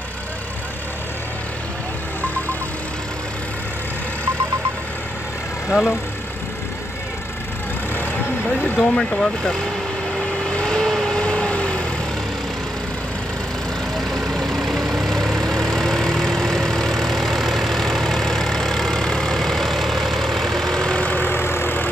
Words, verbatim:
चलो भाई जी दो मिनट बाद कर